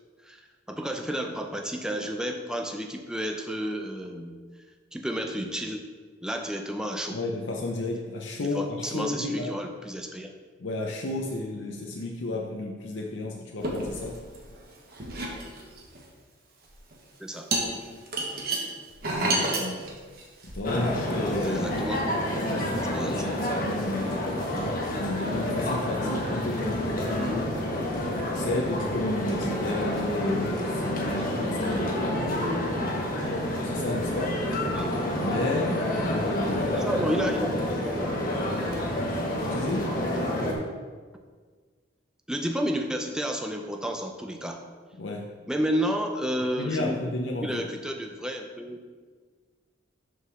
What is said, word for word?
En tout cas, je fais dans le pragmatique. Hein. Je vais prendre celui qui peut être, euh, qui peut m'être utile là directement à chaud. Ouais, de façon directe, à chaud. Et forcément, c'est celui qui aura le plus d'expérience. Ouais, à chaud, c'est celui qui aura le plus d'expérience que tu vas faire, c'est ça? C'est ça. Ouais. Exactement. C'est Le diplôme universitaire a son importance dans tous les cas. Ouais. Mais maintenant, euh, je, les recruteurs devraient un peu